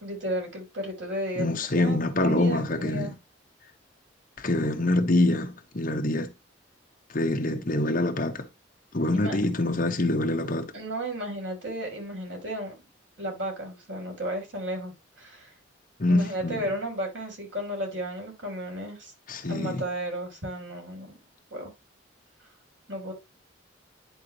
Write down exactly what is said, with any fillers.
Literal, que el perrito te diga, No sé, una paloma comida, acá que, comida. que ve una ardilla y la ardilla te, le, le duele la pata. Tú ves una Ima- ardilla y tú no sabes si le duele la pata. no, imagínate, imagínate un- las vacas, o sea, no te vayas tan lejos. Imagínate ver Ujú. unas vacas así cuando las llevan en los camiones al Sí, matadero, o sea, no, no puedo, no puedo.